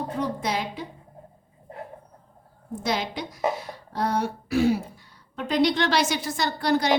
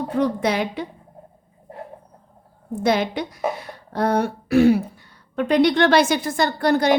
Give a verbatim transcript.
prove that that uh, perpendicular bisectors are concurrent